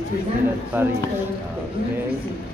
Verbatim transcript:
Paris. Okay.